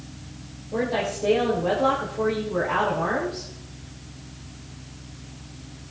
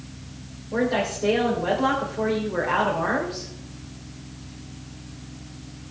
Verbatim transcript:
Weren't I stale in wedlock afore ye were out of arms?